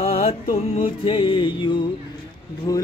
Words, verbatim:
तुम मुझे यूं भूल